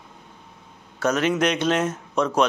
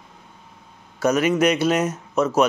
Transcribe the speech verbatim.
colouring देख लें और